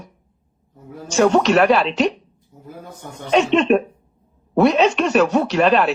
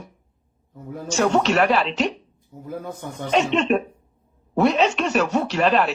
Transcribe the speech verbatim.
C'est vous qui l'avez arrêté? Est-ce que c'est... Oui, est-ce que c'est vous qui l'avez arrêté?